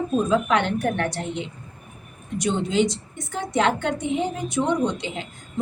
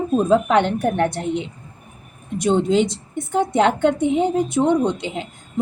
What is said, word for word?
पूर्वक पालन करना चाहिए। जो द्विज इसका त्याग करते हैं वे चोर होते हैं।